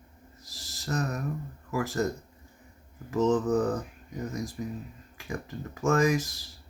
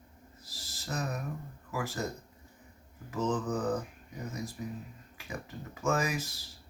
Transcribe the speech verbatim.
So, of course, it, the bulba, everything's being kept into place.